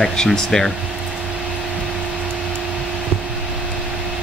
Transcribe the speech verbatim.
sections there.